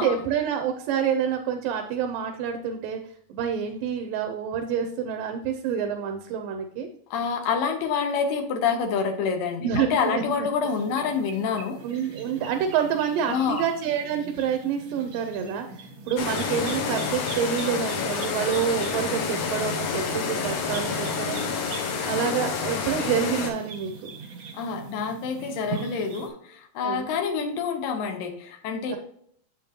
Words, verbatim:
ఎప్పుడైనా ఒకసారి ఏదైనా కొంచెం అతిగా మాట్లాడుతుంటే, అబ్బా! ఏంటి ఇలా ఓవర్ చేస్తున్నాడు అనిపిస్తది గదా! మనసులో మనకి. ఆ! అలాంటి వాళ్ళైతే ఇప్పుడు దాకా దొరకలేదండి. అంటే అలాంటి వాళ్ళు గూడా ఉన్నారని విన్నాను. ఉన్ ఉంట్ అంటే కొంతమంది అతిగా ఆ! చేయడానికి ప్రయత్నిస్తూ ఉంటారు గదా! ఇప్పుడు మనకేదైనా సబ్జెక్ట్ తెలియలేదనుకోండి, వాడు ఓవర్‌గా చెప్పడం, ఎక్కువగా కష్టాలు చెప్పడం అలాగా ఎప్పుడూ జరిగిందా అని మీకు? అహా! నాకైతే జరగలేదు. ఆహ్, ఆ! కానీ వింటూ ఉంటామండి. అంటే